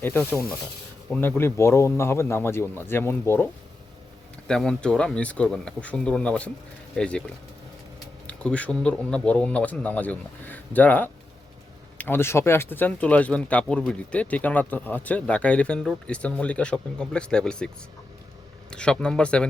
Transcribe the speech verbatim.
এটা হচ্ছে ওড়নাটা। ওড়নাগুলি বড় ওড়না হবে, নামাজি ওড়না, যেমন বড় তেমন চওড়া, মিস করবেন না। খুব সুন্দর ওড়না পাচ্ছেন, এই যেগুলো খুবই সুন্দর ওড়না, বড় ওড়না পাচ্ছেন, নামাজি ওড়না। যারা আমাদের শপে আসতে চান চলে আসবেন কাপড় বিডিতে। ঠিকানা হচ্ছে Dhaka elephant road, eastern Mallika shopping complex, level six, shop number seven.